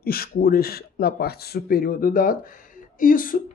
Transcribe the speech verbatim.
escuras na parte superior do dado. Isso